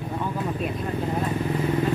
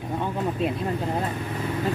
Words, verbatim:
แล้วอ้อก็มาเปลี่ยนให้มันไปแล้วล่ะ